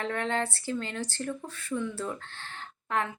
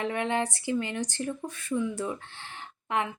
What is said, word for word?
সকালবেলা আজকে মেনু ছিল খুব সুন্দর, পান্তা